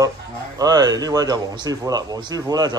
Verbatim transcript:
唉，呢位就黃師傅啦，黃師傅咧就